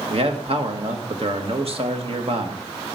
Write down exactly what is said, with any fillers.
We have power enough, but there are no stars nearby.